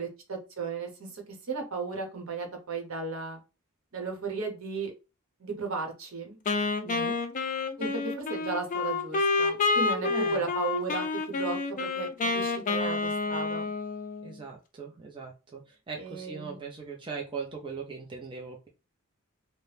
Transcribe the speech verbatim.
l'eccitazione, nel senso che se la paura è accompagnata poi dalla dall'euforia di di provarci, Mh-mh. significa che forse è già la strada giusta. Quindi non è più quella Eh. paura che ti blocca perché capisci che è la tua strada. Esatto, esatto. Ecco sì, no, Ehm penso che cioè hai colto quello che intendevo.